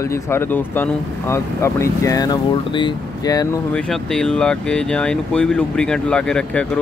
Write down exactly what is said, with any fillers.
जी सारे दोस्तों अपनी चैन वोल्ट की चैन में हमेशा तेल ला के या इनू कोई भी लुब्रीकेंट ला के रखा करो।